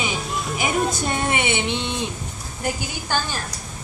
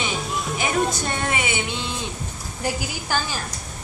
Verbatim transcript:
Eruce mi de Kiritania.